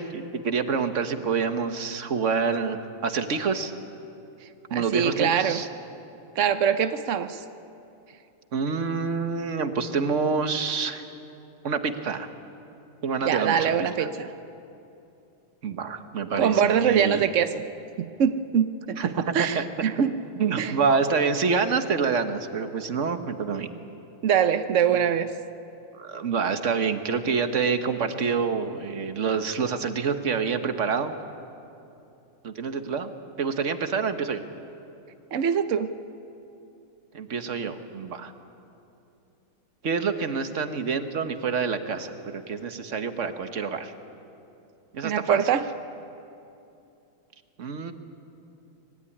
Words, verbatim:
y quería preguntar si podíamos jugar acertijos, como los Así, viejos claro. tiempos. Claro, pero ¿qué apostamos? Mmm, apostemos una pizza. Y van a Ya, tirarnos dale, una una pizza. pizza. Va, me Con bordes rellenos de parece. queso. Va, está bien. Si ganas, te la ganas, pero pues si no, me toca a mí. Dale, de una vez. Va, está bien. Creo que ya te he compartido eh, los, los acertijos que había preparado. ¿Lo tienes de tu lado? ¿Te gustaría empezar o empiezo yo? Empieza tú. Empiezo yo. Va. ¿Qué es lo que no está ni dentro ni fuera de la casa, pero que es necesario para cualquier hogar? Esa está ¿Una fácil. puerta? Mm,